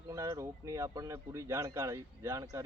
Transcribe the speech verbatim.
રોપની આપણને પૂરી જાણકારી જાણકારી